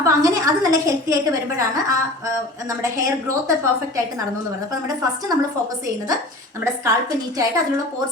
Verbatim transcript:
അപ്പോൾ അങ്ങനെ അത് നല്ല ഹെൽത്തി ആയിട്ട് വരുമ്പോഴാണ് ആ നമ്മുടെ ഹെയർ ഗ്രോത്ത് പെർഫെക്റ്റ് ആയിട്ട് നടന്നു എന്ന് പറയുന്നത്. അപ്പോൾ നമ്മുടെ ഫസ്റ്റ് നമ്മൾ ഫോക്കസ് ചെയ്യുന്നത് നമ്മുടെ സ്കാൾപ്പ് നീറ്റ് ആയിട്ട് അതിലുള്ള പോർസ്